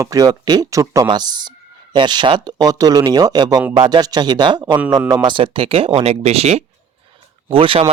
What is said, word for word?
প্রিয় একটি ছোট্ট মাছ। এর স্বাদ অতুলনীয় এবং বাজার চাহিদা অন্যান্য মাছের থেকে অনেক বেশি। গুলশা